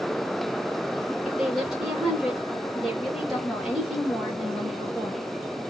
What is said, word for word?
If they live to be a hundred, they really don't know anything more than when they were born.